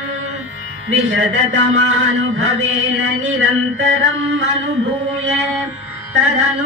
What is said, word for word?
विशदतमानुभवेन निरन्तरम् अनुभूय तदनु